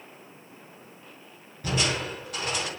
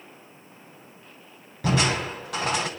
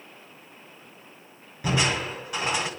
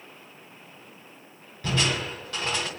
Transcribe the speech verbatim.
(no speech)